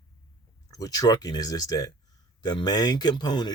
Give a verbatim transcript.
with trucking is just that the main component